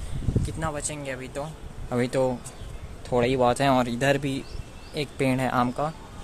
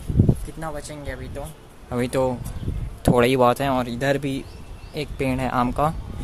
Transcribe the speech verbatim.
कितना बचेंगे अभी तो अभी तो थोड़ा ही बहुत है। और इधर भी एक पेड़ है आम का।